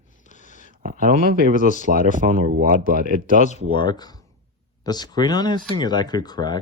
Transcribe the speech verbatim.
I don't know if it was a slider phone or what, but it does work. The screen on this thing is actually cracked.